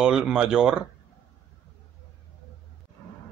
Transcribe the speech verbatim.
sol mayor.